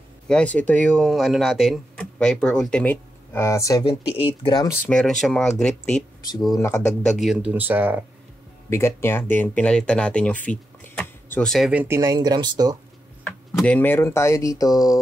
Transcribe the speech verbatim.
Guys, ito yung ano natin, Viper Ultimate, uh, seventy-eight grams. Meron siya mga grip tape, siguro nakadagdag yun dun sa bigat niya. Then pinalitan natin yung feet. So seventy-nine grams to. Then meron tayo dito